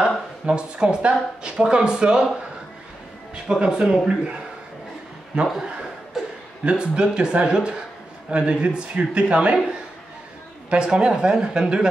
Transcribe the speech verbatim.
Donc si tu constates, je suis pas comme ça, je suis pas comme ça non plus. Non. Là tu te doutes que ça ajoute un degré de difficulté quand même. Pèse combien Raphaël? vingt-deux, vingt-trois?